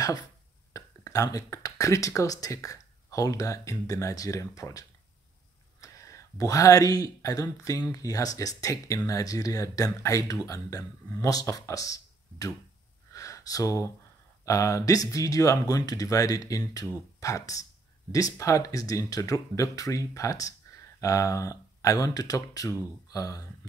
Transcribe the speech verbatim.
have, I'm a critical stakeholder in the Nigerian project. Buhari, I don't think he has a stake in Nigeria than I do and than most of us do. So uh, this video, I'm going to divide it into parts. This part is the introductory part. Uh, I want to talk to uh,